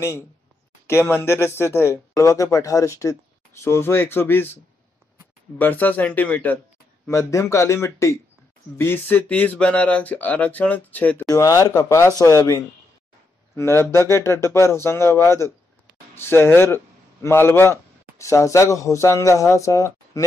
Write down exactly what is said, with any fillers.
के मंदिर स्थित है? मालवा के पठार स्थित। सौ सौ एक सौ बीस वर्षा सेंटीमीटर। मध्यम काली मिट्टी बीस से तीस वन आरक्षण क्षेत्र। ज्वार, कपास, सोयाबीन। नर्मदा के तट पर होशंगाबाद शहर, मालवा, शासक होशंगाबाद